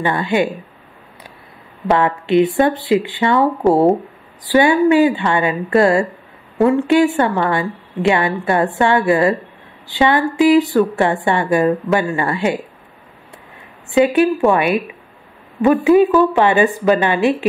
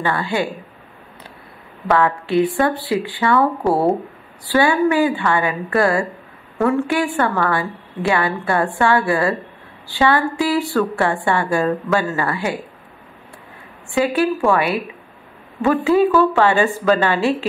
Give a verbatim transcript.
है। बाप की सब शिक्षाओं को स्वयं में धारण कर उनके समान ज्ञान का सागर, शांति सुख का सागर बनना है। सेकंड पॉइंट, बुद्धि को पारस बनाने के